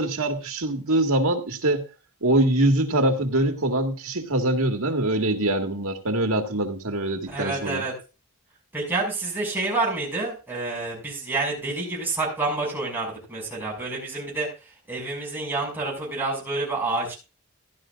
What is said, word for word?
çarpışıldığı zaman işte o yüzü tarafı dönük olan kişi kazanıyordu değil mi? Öyleydi yani bunlar. Ben öyle hatırladım sen öyle dedikten Evet sonra. evet. Peki abi sizde şey var mıydı? Ee, biz yani deli gibi saklambaç oynardık mesela. Böyle bizim bir de evimizin yan tarafı biraz böyle bir ağaç